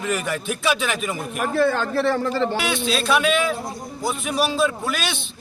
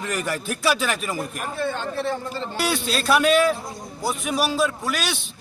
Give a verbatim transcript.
ধিক্কার জানাই তৃণমূলকে। এখানে পশ্চিমবঙ্গের পুলিশ